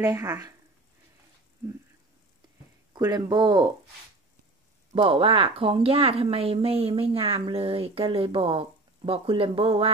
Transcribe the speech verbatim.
เลยค่ะคุณเลมโบบอกว่าของย่าทำไมไม่ไม่งามเลยก็เลยบอกบอกคุณเลมโบว่า